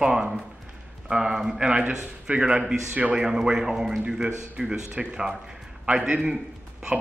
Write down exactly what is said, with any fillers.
fun. Um, and I just figured I'd be silly on the way home and do this, do this TikTok. I didn't